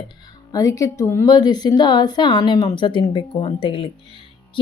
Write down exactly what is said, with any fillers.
ಅದಕ್ಕೆ ತುಂಬ ದಿವಸದಿಂದ ಆಸೆ ಆನೆ ಮಾಂಸ ತಿನ್ನಬೇಕು ಅಂತೇಳಿ.